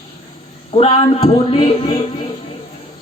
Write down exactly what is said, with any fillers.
कुरान खोली